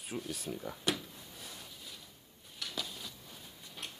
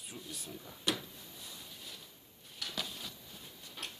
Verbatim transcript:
수 있습니다.